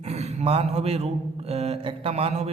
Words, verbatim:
মান হবে রুট একটা মান হবে